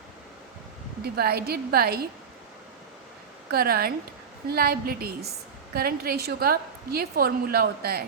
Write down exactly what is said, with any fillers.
Divided by current liabilities. Current ratio का ये formula होता है,